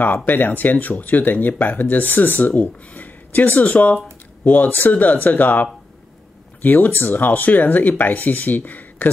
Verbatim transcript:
啊，被两千除就等于 百分之四十五， 就是说我吃的这个油脂哈，虽然是一百 C C，